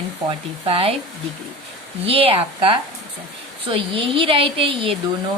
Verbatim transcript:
Forty five degree. ये आपका answer. सो ये ही राइट है, ये दोनों